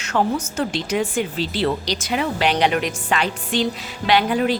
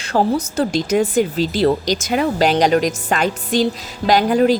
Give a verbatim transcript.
সমস্ত ডিটেলসের ভিডিও, এছাড়াও ব্যাঙ্গালোরের সাইট সিন, ব্যাঙ্গালোরে